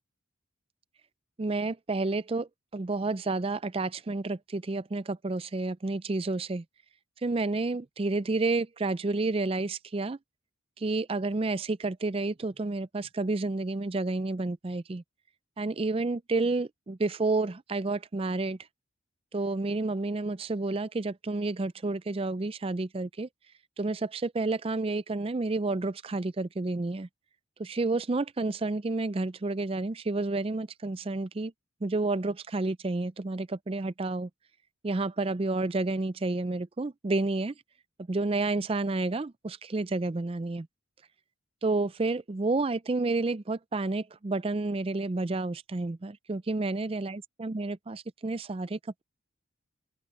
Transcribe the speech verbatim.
मैं पहले तो बहुत ज़्यादा अटैचमेंट रखती थी अपने कपड़ों से, अपनी चीज़ों से। फिर मैंने धीरे-धीरे ग्रेजुअली रियलाइज़ किया कि अगर मैं ऐसे ही करती रही तो तो मेरे पास कभी ज़िंदगी में जगह ही नहीं बन पाएगी। And even till before I got married, तो मेरी मम्मी ने मुझसे बोला कि जब तुम ये घर छोड़ के जाओगी शादी करके, तुम्हें सबसे पहला काम यही करना है, मेरी वार्डरोब्स खाली करके देनी है। तो शी वाज़ नॉट कंसर्न्ड कि मैं घर छोड़ के जा रही हूँ, she was very much concerned कि मुझे वार्डरोब्स खाली चाहिए, तुम्हारे कपड़े हटाओ, यहाँ पर अभी और जगह नहीं चाहिए मेरे को, देनी है। अब जो नया इंसान आएगा उसके लिए जगह बनानी है। तो फिर वो आई थिंक मेरे लिए एक बहुत पैनिक बटन मेरे लिए बजा उस टाइम पर, क्योंकि मैंने रियलाइज़ किया मेरे पास इतने सारे कप